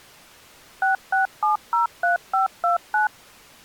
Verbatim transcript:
(no speech)